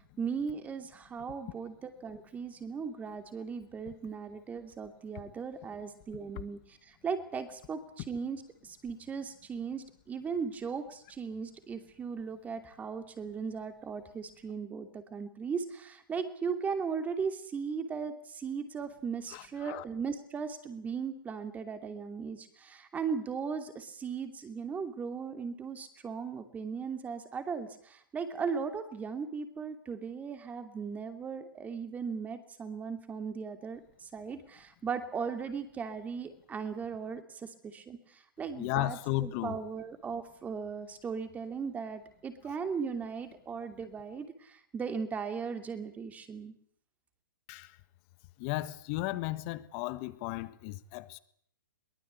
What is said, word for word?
me is how both the countries, you know, gradually built narratives of the other as the enemy. Like textbook changed, speeches changed, even jokes changed. If you look at how children are taught history in both the countries, like you can already see that seeds of mistr- mistrust being planted at a young age, and those seeds, you know, grow into strong opinions as adults. Like a lot of young people today have never even met someone from the other side, but already carry anger or suspicion. Like Yeah, that's so the true. power of uh, storytelling, that it can unite or divide the entire generation. Yes, you have mentioned all the point is absolutely